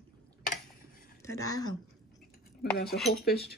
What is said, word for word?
Ta-da! There's a whole fish too.